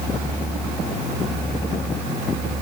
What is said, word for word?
(no speech)